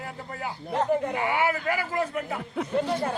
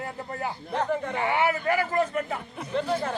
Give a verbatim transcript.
நாலு பேரை க்ளோஸ் பண்ணிட்டான்.